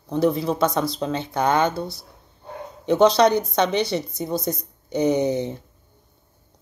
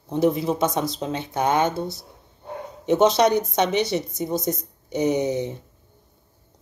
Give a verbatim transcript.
Quando eu vim, vou passar nos supermercados. Eu gostaria de saber, gente, se vocês... É,